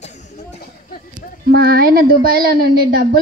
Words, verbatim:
మా ఆయన దుబాయ్లో నుండి డబ్బులు